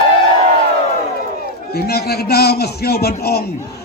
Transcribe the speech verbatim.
Tinakagda mas yaw badong